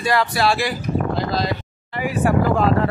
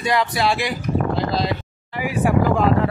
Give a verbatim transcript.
आपसे आगे। Bye bye. सब लोग आधा